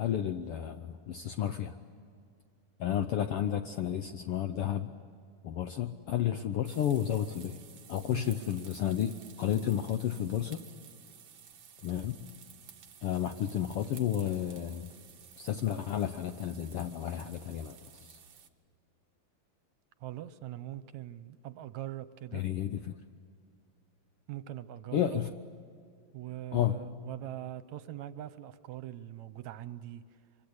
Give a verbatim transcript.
قلل الاستثمار فيها. يعني انا قلت لك عندك صناديق استثمار ذهب وبورصه، قلل في البورصه وزود في الباقي، او خش في الصناديق قليله المخاطر في البورصه، تمام، آه محدوده المخاطر، واستثمر اعلى في حاجات تانية زي الذهب او اي حاجه تانية بقى. خلاص انا ممكن ابقى اجرب كده، هي هي دي الفكره. ممكن ابقى هي اجرب الف- و... اه وابقى اتواصل معاك بقى في الافكار اللي موجوده عندي،